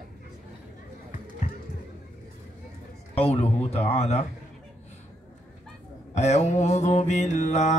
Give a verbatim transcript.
قوله تعالى أعوذ بالله